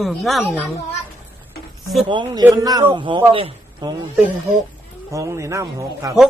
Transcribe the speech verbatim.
น้ำหยังหงนี่มันน้ำหกนี่หงเป็นหกหงนี่น้ำหกครับหก